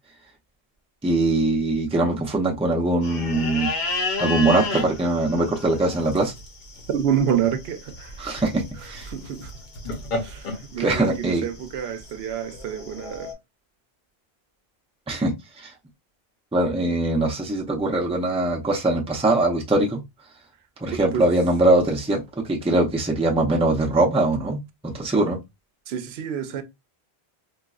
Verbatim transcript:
y que no me confundan con algún, algún monarca para que no, no me corten la cabeza en la plaza. ¿Algún monarca? Claro, en esa época estaría, estaría buena. Claro, eh, no sé si se te ocurre alguna cosa en el pasado, algo histórico. Por Pu- ejemplo, había Pues nombrado trescientos que creo que sería más o menos de Roma, ¿o no? No estoy seguro. sí, sí, sí, de esa